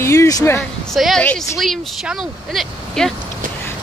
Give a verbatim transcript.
Use me. So yeah, this is Liam's channel, isn't it? Yeah.